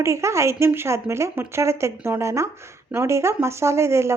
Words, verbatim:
ನೋಡಿ ಈಗ ಐದು ನಿಮಿಷ ಆದಮೇಲೆ ಮುಚ್ಚಳ ತೆಗೆದು ನೋಡೋಣ. ನೋಡಿ ಈಗ ಮಸಾಲೆ ಇದೆಲ್ಲ